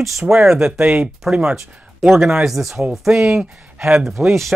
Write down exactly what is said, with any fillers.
swear that they pretty much organized this whole thing, had the police